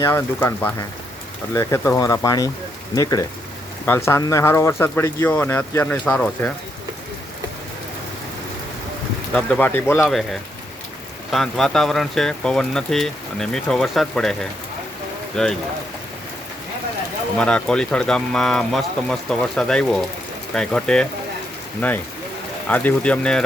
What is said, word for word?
આવે દુકાન પાસે એટલે ખેતરમાં પાણી નીકળે. કાલ સાંજનો સારો વરસાદ પડી ગયો અને અત્યારનો સારો છે. ધબધબાટી બોલાવે છે, શાંત વાતાવરણ છે, પવન નથી અને મીઠો વરસાદ પડે છે. જય અમારા કોલીથળ ગામમાં મસ્ત મસ્ત વરસાદ આવ્યો, કાંઈ ઘટે નહીં. આદિ સુધી અમને